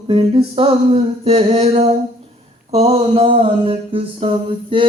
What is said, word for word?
ਪਿੰਡ ਸਭ ਤੇਰਾ, ਕਹੋ ਨਾਨਕ ਸਭ ਤੇਰਾ।